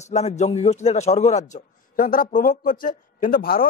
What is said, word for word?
Islamic জঙ্গি গোষ্ঠীদের একটা স্বর্গরাজ্য, সুতরাং তারা প্রভোগ করছে। কিন্তু ভারত